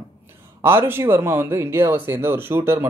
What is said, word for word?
ஆருஷி வர்மா வந்து இந்தியாவை சேர்ந்த ஒரு ஷூட்டர்